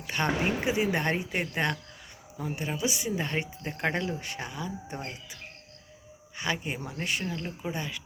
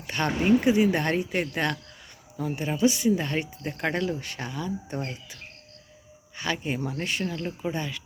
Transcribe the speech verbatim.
ಬಿಂಕದಿಂದ ಹರಿತಾ ಇದ್ದ ಒಂದು ರಭಸದಿಂದ ಹರಿತಿದ್ದ ಕಡಲು ಶಾಂತವಾಯಿತು. ಹಾಗೆ ಮನುಷ್ಯನಲ್ಲೂ ಕೂಡ ಅಷ್ಟೇ.